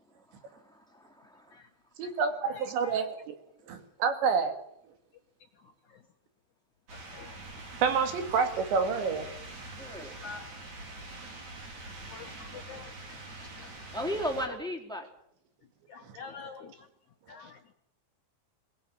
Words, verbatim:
Fica al tesoretti. Okay. Come on, she pressed it over there. Oh, he got one of these, but.